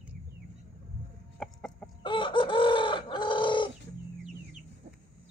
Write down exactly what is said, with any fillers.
(no speech)